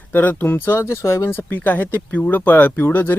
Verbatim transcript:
तर तुमचं जे सोयाबीनचं पीक आहे ते पिवळं पिवळं जरी